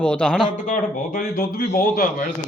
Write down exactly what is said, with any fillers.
ਬਹੁਤ ਆ ਹਨਾ, ਦੁੱਧ ਕਾਠ ਬਹੁਤ ਆ ਜੀ, ਦੁੱਧ ਵੀ ਬਹੁਤ ਆ ਵੈਸੇ